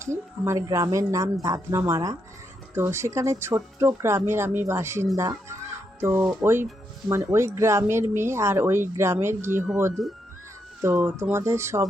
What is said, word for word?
কি আমার গ্রামের নাম দাদনামারা। তো সেখানে ছোট্ট গ্রামের আমি বাসিন্দা। তো ওই মানে ওই গ্রামের মেয়ে আর ওই গ্রামের গৃহবধূ। তো তোমাদের সব